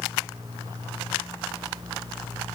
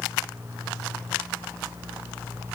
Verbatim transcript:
(no speech)